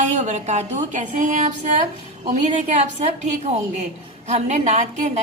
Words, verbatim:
वबरकातुहू। कैसे हैं आप सब? उम्मीद है कि आप सब ठीक होंगे। हमने नात के